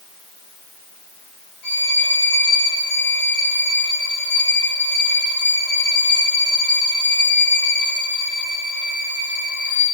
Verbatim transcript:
(no speech)